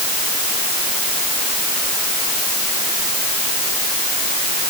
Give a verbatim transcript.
(no speech)